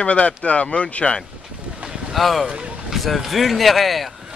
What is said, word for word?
Name of that uh, moonshine? Oh, the Vulnéraire.